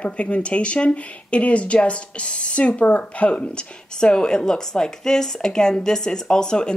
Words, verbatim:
hyperpigmentation, it is just super potent. So it looks like this. Again, this is also in